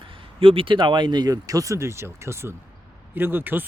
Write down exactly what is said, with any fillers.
요 밑에 나와 있는 이런 교순들 있죠. 교순. 이런 거 교순